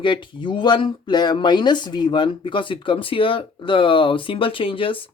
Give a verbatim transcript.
get u one minus v one because it comes here, the symbol changes.